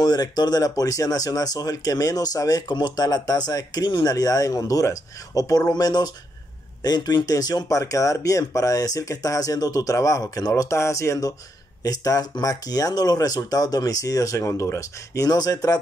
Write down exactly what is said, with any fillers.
Como director de la Policía Nacional sos el que menos sabes cómo está la tasa de criminalidad en Honduras, o por lo menos en tu intención para quedar bien, para decir que estás haciendo tu trabajo, que no lo estás haciendo, estás maquillando los resultados de homicidios en Honduras. Y no se trata